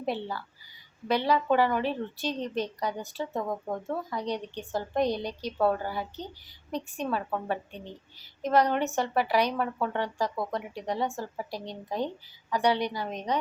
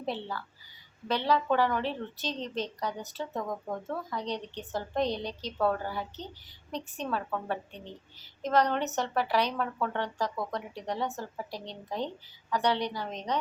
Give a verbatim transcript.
ಬೆಲ್ಲ ಬೆಲ್ಲ ಕೂಡ ನೋಡಿ ರುಚಿಗೆ ಬೇಕಾದಷ್ಟು ತೊಗೋಬೋದು. ಹಾಗೆ ಅದಕ್ಕೆ ಸ್ವಲ್ಪ ಏಲಕ್ಕಿ ಪೌಡ್ರ್ ಹಾಕಿ ಮಿಕ್ಸಿ ಮಾಡ್ಕೊಂಡು ಬರ್ತೀನಿ. ಇವಾಗ ನೋಡಿ ಸ್ವಲ್ಪ ಡ್ರೈ ಮಾಡ್ಕೊಂಡಿರೋಂಥ ಕೋಕೋನಟ್ ಇದೆಲ್ಲ ಸ್ವಲ್ಪ ತೆಂಗಿನಕಾಯಿ ಅದರಲ್ಲಿ ನಾವೀಗ